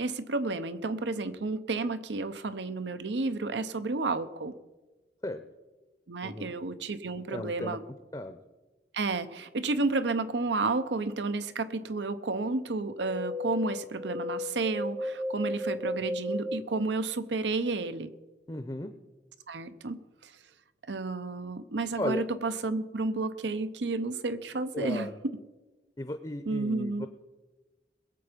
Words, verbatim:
esse problema. Então, por exemplo, um tema que eu falei no meu livro é sobre o álcool. Certo. Né, Uhum. eu tive um É um tema problema complicado. é, eu tive um problema com o álcool, então nesse capítulo eu conto, hã, como esse problema nasceu, como ele foi progredindo e como eu superei ele, Uhum. certo. Hã, mas agora eu Olha tô passando por um bloqueio que eu não sei o que fazer. Claro. E vo e e vo Uhum.